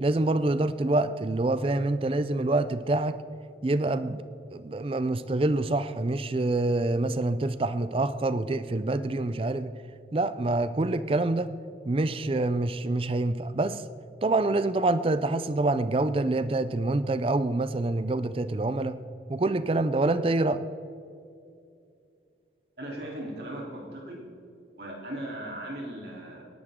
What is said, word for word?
لازم برضو إدارة الوقت، اللي هو فاهم انت لازم الوقت بتاعك يبقى ب- ب- مستغله صح، مش آه، مثلا تفتح متأخر وتقفل بدري ومش عارف إيه. لا، ما كل الكلام ده مش مش مش هينفع. بس طبعا ولازم طبعا ت- تحسن طبعا الجودة اللي هي بتاعت المنتج، او مثلا الجودة بتاعت العملاء وكل الكلام ده. ولا انت ايه رأيك؟ انا شايف ان كلامك منطقي، وانا عامل